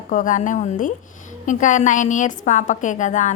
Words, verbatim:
ఎక్కువగానే ఉంది. ఇంకా నైన్ ఇయర్స్ పాపకే కదా